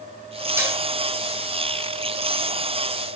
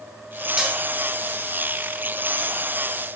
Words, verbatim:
(no speech)